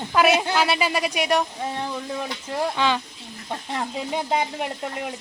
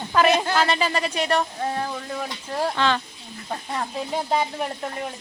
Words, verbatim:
പറയാ. എന്നിട്ട് എന്തൊക്കെ ചെയ്തോ? ഉള്ളി പൊളിച്ചു, പിന്നെ എന്തായിരുന്നു, വെളുത്തുള്ളി